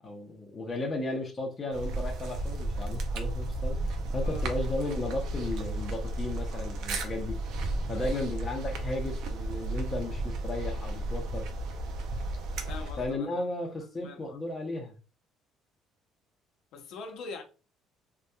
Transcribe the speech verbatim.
أو وغالبًا يعني مش هتقعد فيها لو أنت رايح تبع شغل مش هيقعّدوك في حمام كليوباترا، فأنت ما آه. بتبقاش ضامن نضافة ال البطاطين مثلًا والحاجات دي، فدايمًا بيبقى عندك هاجس إن أنت مش مستريّح أو متوتر. فاهم قصدك فمنها بقى في الصيف مقدور عليها. بس برضه يع